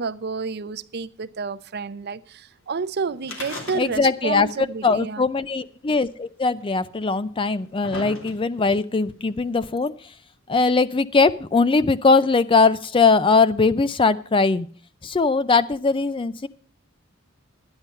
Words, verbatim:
ago you speak with a friend, like also we get the Exactly. After so, responsibility. Yeah. so many, yes, exactly. After a long time, uh, like even while keep, keeping the phone, uh, like we kept only because like our st- our babies start crying. So that is the reason. See,